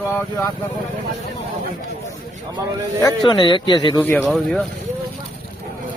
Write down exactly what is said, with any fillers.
એકસો ને એક્યાસી રૂપિયા ભાવ થયો.